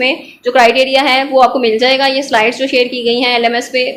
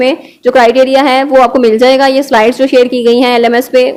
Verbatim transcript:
में जो क्राइटेरिया है वो आपको मिल जाएगा। ये स्लाइड्स जो शेयर की गई हैं एलएमएस पे